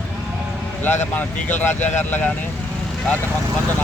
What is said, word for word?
ఇలాగ మన తీగల రాజా గారులు కానీ లేకపోతే కొంతమంది